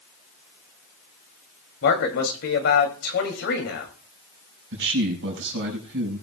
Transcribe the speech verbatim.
Margaret must be about twenty-three now. And she by the side of him.